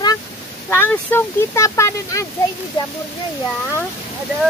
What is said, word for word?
Lang langsung kita panen aja ini jamurnya ya. Aduh.